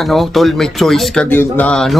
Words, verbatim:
Ano, tol, may choice ka din na ano.